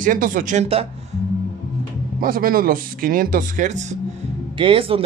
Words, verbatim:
ciento ochenta, más o menos los quinientos hertz, que es donde